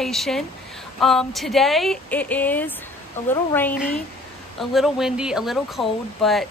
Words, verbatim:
Um, today it is a little rainy, a little windy, a little cold, but